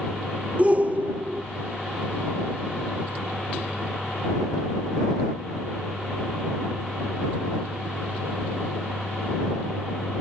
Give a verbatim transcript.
(no speech)